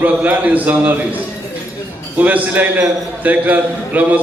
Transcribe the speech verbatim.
bırakılan insanlarıyız. Bu vesileyle tekrar Ramazan